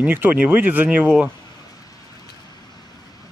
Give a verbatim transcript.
Никто не выйдет за него.